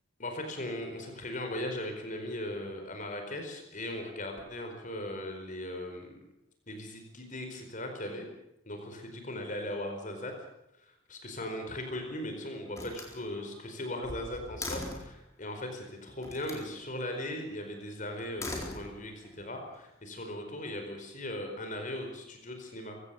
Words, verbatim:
Bon, en fait, on, on s'est prévu un voyage avec une amie euh, à Marrakech et on regardait un peu euh, les, euh, les visites guidées, et cetera qu'il y avait. Donc on s'est dit qu'on allait aller à Ouarzazate parce que c'est un nom très connu, mais tu sais, on voit pas du tout euh, ce que c'est Ouarzazate en soi. Et en fait, c'était trop bien, mais sur l'aller, il y avait des arrêts euh, de point de vue, et cetera. Et sur le retour, il y avait aussi euh, un arrêt au studio de cinéma.